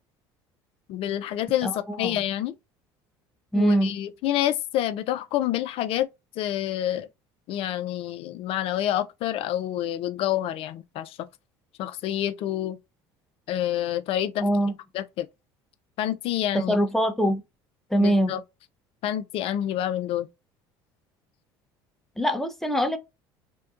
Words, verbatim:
بالحاجات السطحية اه. يعني. امم. وفي ناس بتحكم بالحاجات آه، يعني المعنوية أكتر، أو بالجوهر يعني بتاع الشخص، شخصيته، آه، طريقة تفكيره، اه. حاجات كده. فانتي يعني تصرفاته. تمام. بالظبط. فانتي أنهي بقى من دول؟ لا بصي انا هقولك